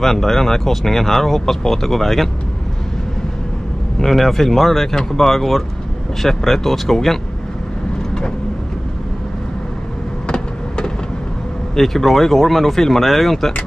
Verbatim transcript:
Vända i den här korsningen här och hoppas på att det går vägen. Nu när jag filmar, det kanske bara går käpprätt åt skogen. Det gick ju bra igår, men då filmade jag ju inte.